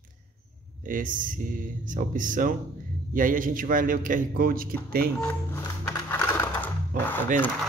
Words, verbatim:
esse, essa opção. E aí a gente vai ler o Q R Code que tem. Ó, tá vendo?